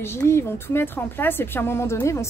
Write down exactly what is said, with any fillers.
Ils vont tout mettre en place et puis à un moment donné, ils vont